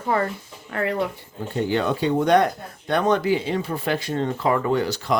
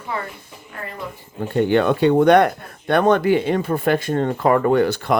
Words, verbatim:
Card. I already looked. Okay, yeah, okay, well that that might be an imperfection in the card the way it was cut.